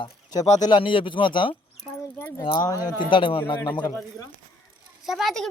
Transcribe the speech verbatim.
చపాతీలు అన్నీ చేయించుకోవచ్చా తింటాడేమో నాకు నమ్మకం.